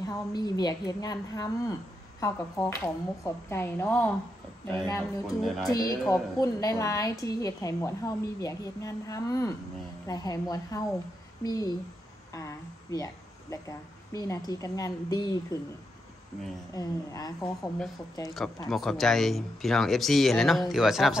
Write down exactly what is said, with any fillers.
เฮามีเวียกเฮ็ดงานทำเฮากับขอขอมุกขอบใจเนาะในนามยูทูบที่ขอบคุณได้หลายที่เฮ็ดให้หมวดเฮามีเวียกเฮ็ดงานทำและให้หมวดเฮามีอ่าเวียกแล้วก็มีหน้าที่การงานดีขึ้นเอออ่าขอขอมุกขอบใจขอบมุกขอบใจพี่น้อง เอฟ ซี แล้วเนาะที่ว่าสนับส